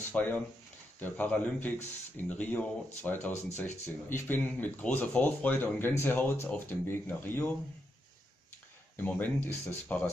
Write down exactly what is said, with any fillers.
Feier der Paralympics in Rio zweitausendsechzehn. Ich bin mit großer Vorfreude und Gänsehaut auf dem Weg nach Rio. Im Moment ist das Parasport